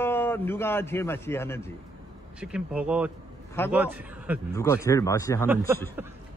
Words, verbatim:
누가 제일 맛있게 하는지. 치킨 버거 누가, 누가 제일 맛있게 하는지.